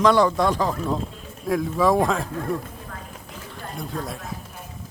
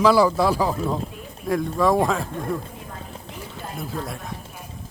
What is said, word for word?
မလောက်သားလောက်တော့နဲ့လူကောင်းဝိုင်းလို့လုပ်ဖြစ်လိုက်တာ